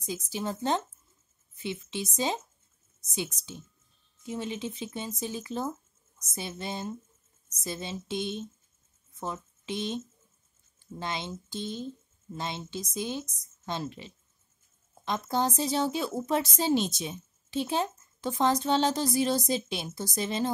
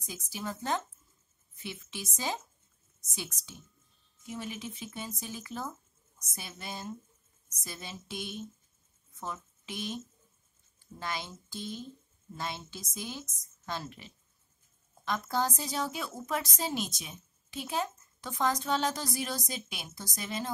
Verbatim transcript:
Sixty मतलब fifty से sixty. Cumulative frequency लिख लो seven, seventy, forty, ninety, ninety six, hundred. आप कहाँ से जाओगे? ऊपर से नीचे, ठीक है। तो फर्स्ट वाला तो जीरो से टेन, तो सेवन